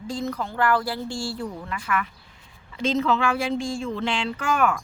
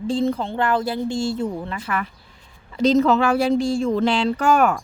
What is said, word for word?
ดินของเรายังดีอยู่นะคะดินของเรายังดีอยู่แนนก็